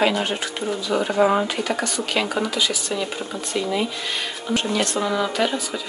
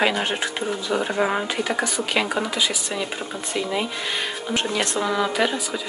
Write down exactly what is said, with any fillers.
Fajna rzecz, którą dorwałam, czyli taka sukienka, no też jest w cenie promocyjnej. Może nie są one na teraz, chociaż